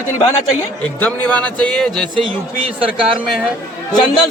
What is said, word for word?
निभाना चाहिए, एकदम निभाना चाहिए। जैसे यूपी सरकार में है, चंदन